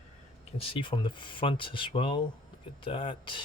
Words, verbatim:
You can see from the front as well. Look at that.